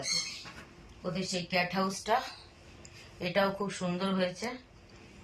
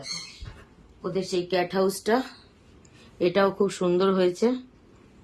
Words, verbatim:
ওদের সেই ক্যাট হাউসটা, এটাও খুব সুন্দর হয়েছে।